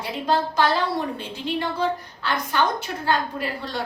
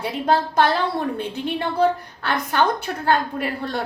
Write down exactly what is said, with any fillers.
Hazaribagh, Palau মোড় মেদিনীনগর, আর south ছোট নাগপুরের হলো